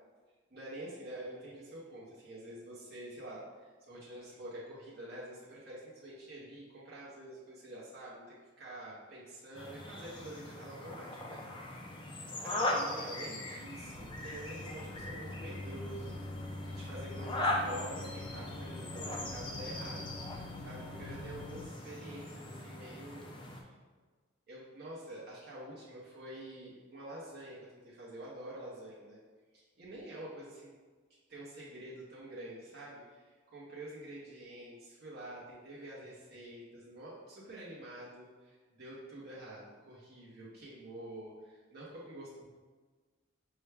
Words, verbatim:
Não é nem assim, né, eu entendi o seu ponto, assim, às vezes você, sei lá, sua rotina você falou que é corrida, né, às vezes você prefere simplesmente ir ali, comprar às vezes as coisas que você já sabe, não ter que ficar pensando e fazer aquilo ali que já tá no automático, né. Só que isso tem uma questão de pessoa muito medroso, de fazer coisas novas, tentar coisas novas, caso dê errado. A primeira tem algumas experiências, assim, meio... Eu, nossa, acho que a última foi uma lasanha que eu tentei fazer, eu adoro lasanha, né. E nem é uma coisa assim que tem um segredo tão grande, sabe? Comprei os ingredientes, fui lá, tentei ver as receitas, mó- super animado, deu tudo errado, ficou horrível, queimou, não ficou com gosto.